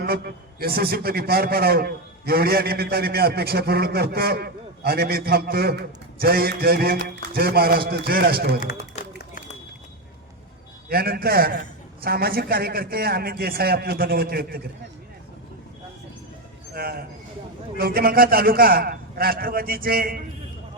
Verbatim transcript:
यशस्वीपणे पार पाडावं एवढी या निमित्ताने मी अपेक्षा पूर्ण करतो आणि मी थांबतो। जय हिंद, जय भीम, जय महाराष्ट्र, जय राष्ट्रवादी। यानंतर सामाजिक कार्यकर्ते अमित देसाई आपले मनोगत व्यक्त करतात। कवठेमहांकाळ तालुका राष्ट्रवादीचे